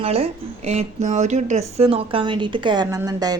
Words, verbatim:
ഞങ്ങൾ ഒരു ഡ്രസ്സ് നോക്കാൻ വേണ്ടിയിട്ട് കയറണം എന്നുണ്ടായിരുന്നു.